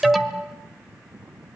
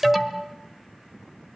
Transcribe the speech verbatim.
(no speech)